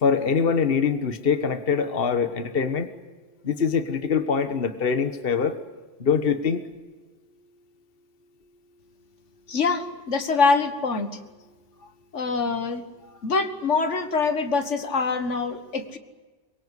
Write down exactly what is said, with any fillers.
For anyone needing to stay connected or entertainment, this is a critical point in the training's favor, don't you think? Yeah, that's a valid point. Uh, but modern private buses are now equipped